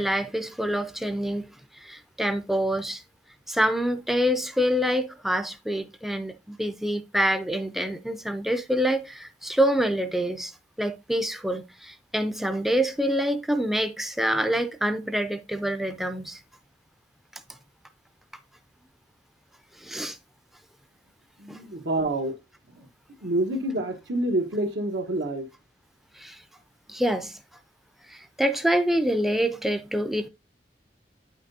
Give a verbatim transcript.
Life is full of changing tempos. Some days feel like fast beat and busy, packed, intense, and some days feel like slow melodies, like peaceful. And some days feel like a mix, uh, like unpredictable rhythms. Wow, music is actually reflections of life. Yes, that's why we relate it to it